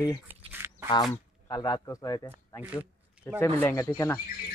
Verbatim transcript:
हम कल रात को सोए थे। थैंक यू, फिर से मिलेंगे, ठीक है ना।